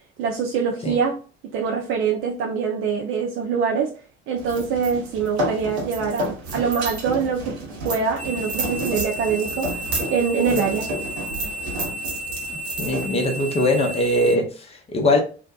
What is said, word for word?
la sociología, sí. y tengo referentes también de, de esos lugares. Entonces sí me gustaría llegar a, a lo más alto en lo que pueda, en lo profesional y académico, en, en el área. Mira tú, qué bueno. Eh, igual